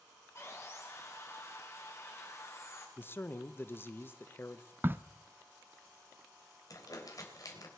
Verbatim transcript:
concerning the disease that Herod